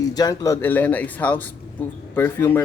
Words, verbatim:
John Claude Elena is house perfumer